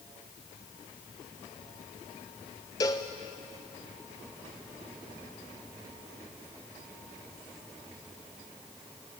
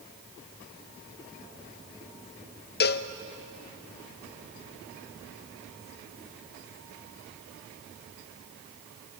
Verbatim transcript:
(no speech)